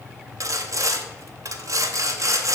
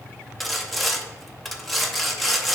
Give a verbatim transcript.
(no speech)